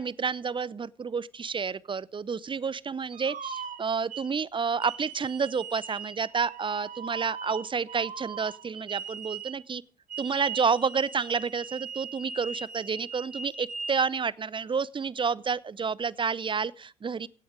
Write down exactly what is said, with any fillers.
मित्रांजवळच भरपूर गोष्टी शेअर करतो. दुसरी गोष्ट म्हणजे अ, तुम्ही अ, आपले छंद जोपासा. म्हणजे आता अ, तुम्हाला आउटसाइड काही छंद असतील म्हणजे आपण बोलतो ना, की तुम्हाला जॉब वगैरे चांगला भेटत असेल, तर तो तुम्ही करू शकता. जेणेकरून तुम्ही एकट्या नाही वाटणार. कारण रोज तुम्ही जॉब जा जॉबला जाल, याल, घरी